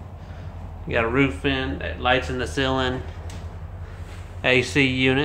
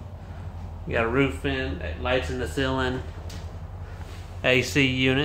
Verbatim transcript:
You got a roof vent, lights in the ceiling, A C unit.